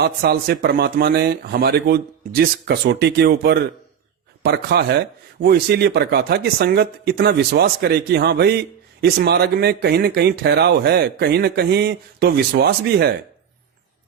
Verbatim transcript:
सात साल से परमात्मा ने हमारे को जिस कसौटी के ऊपर परखा है वो इसीलिए परखा था कि संगत इतना विश्वास करे कि हाँ भाई इस मार्ग में कहीं न कहीं ठहराव है, कहीं न कहीं तो विश्वास भी है।